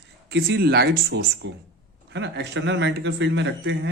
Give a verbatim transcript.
किसी light source को, है ना, एक्सटर्नल मैग्नेटिक फील्ड में रखते हैं